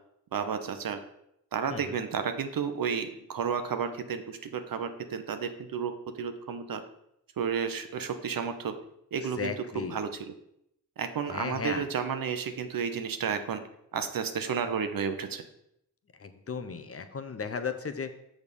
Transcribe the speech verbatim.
বাবা, চাচা তারা হুম, হুম। দেখবেন তারা কিন্তু ওই ঘরোয়া খাবার খেতেন, পুষ্টিকর খাবার খেতেন। তাদের কিন্তু রোগ প্রতিরোধ ক্ষমতা, শরীরের শ শক্তি সামর্থ্য এগুলো কিন্তু খুব এক্সাক্টলি। ভালো ছিল। এখন হ্যাঁ, আমাদের হ্যাঁ। জামানায় এসে কিন্তু এই জিনিসটা এখন আস্তে, আস্তে সোনার হরিণ হয়ে উঠেছে। একদমই। এখন দেখা যাচ্ছে যে